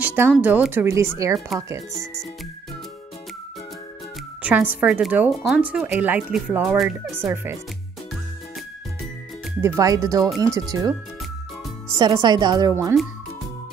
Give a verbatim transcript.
Push down dough to release air pockets. Transfer the dough onto a lightly floured surface. Divide the dough into two. Set aside the other one.